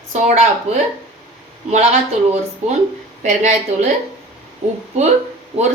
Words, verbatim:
soda உப்பு, மிளகாத்தூள் ஒரு ஸ்பூன், பெருங்காயத்தூள், உப்பு, ஒரு